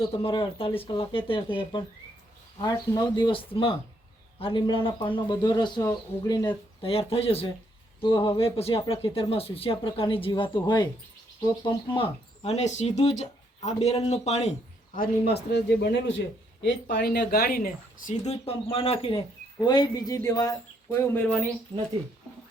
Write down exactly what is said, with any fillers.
તો તમારે અડતાલીસ કલાકે તૈયાર થાય, પણ આઠ નવ દિવસમાં આ લીમડાના પાનનો બધો રસ ઓગળીને તૈયાર થઈ જશે. તો હવે પછી આપણા ખેતરમાં સુસ્યા પ્રકારની જીવાતો હોય તો પંપમાં અને સીધું જ આ બેરલનું પાણી આ નિમાસ્ત્ર જે બનેલું છે એ જ પાણીને ગાળીને સીધું જ પંપમાં નાખીને કોઈ બીજી દવા કોઈ ઉમેરવાની નથી.